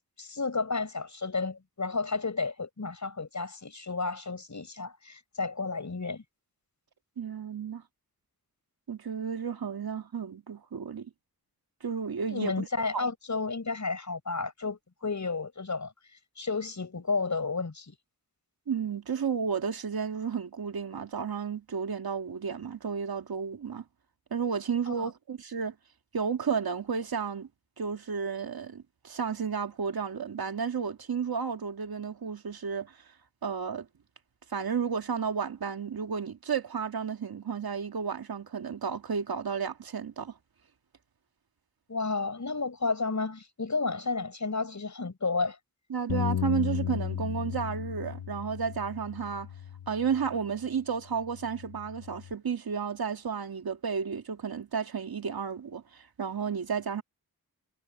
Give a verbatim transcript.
四个半小时的，然后他就得回马上回家洗漱啊，休息一下，再过来医院。天呐，我觉得这好像很不合理，就是也你们也不是在澳洲应该还好吧，就不会有这种休息不够的问题。嗯，就是我的时间就是很固定嘛，早上九点到五点嘛，周一到周五嘛。但是我听说护士有可能会像就是像新加坡这样轮班，但是我听说澳洲这边的护士是，呃，反正如果上到晚班，如果你最夸张的情况下，一个晚上可能搞可以搞到两千刀。哇，那么夸张吗？一个晚上两千刀其实很多诶。那对啊，他们就是可能公共假日，然后再加上他，啊、因为他我们是一周超过三十八个小时，必须要再算一个倍率，就可能再乘以一点二五，然后你再加上。